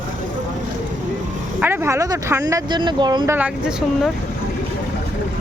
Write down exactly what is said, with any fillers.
আরে ভালো তো, ঠান্ডার জন্য গরমটা লাগছে সুন্দর।